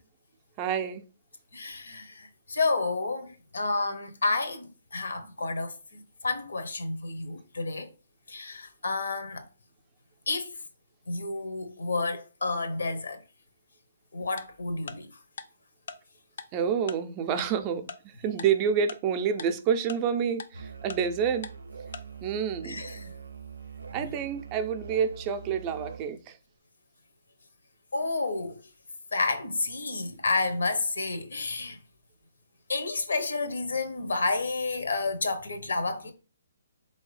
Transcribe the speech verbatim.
Hi. So, um, I have got a f- fun question for you today. Um, if you were a desert, what would you be? Oh, wow. Did you get only this question for me? A desert? Hmm. I think I would be a chocolate lava cake. Oh, fancy, I must say. Any special reason why uh, chocolate lava cake?